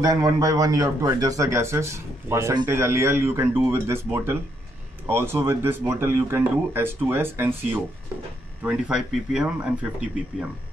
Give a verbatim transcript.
Then one by one you have to adjust the gases. Yes. Percentage L E L you can do with this bottle. Also with this bottle you can do S two S and C O. twenty-five P P M and fifty P P M.